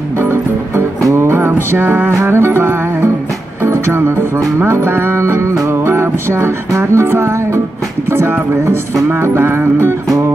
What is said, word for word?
Oh, I wish I hadn't fired the drummer from my band. Oh, I wish I hadn't fired the guitarist from my band. Oh,